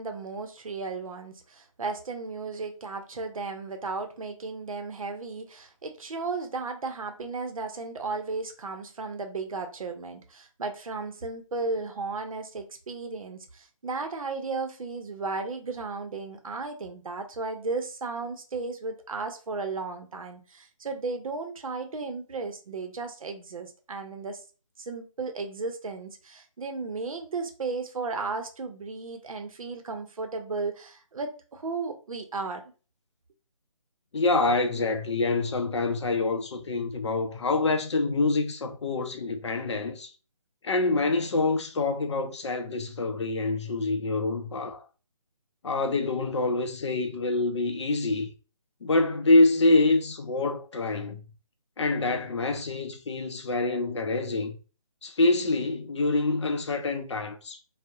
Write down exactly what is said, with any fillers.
the most real ones. Western music capture them without making them heavy. It shows that the happiness doesn't always comes from the big achievement, but from simple, honest experience. That idea feels very grounding. I think that's why this sound stays with us for a long time. So they don't try to impress, they just exist. And in the s- simple existence, they make the space for us to breathe and feel comfortable with who we are. Yeah, exactly. And sometimes I also think about how Western music supports independence. And many songs talk about self-discovery and choosing your own path. Uh, they don't always say it will be easy, but they say it's worth trying. And that message feels very encouraging, especially during uncertain times.